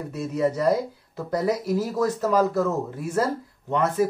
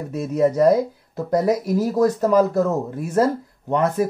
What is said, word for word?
दे दिया जाए तो पहले इन्हीं को इस्तेमाल करो। रीजन वहां से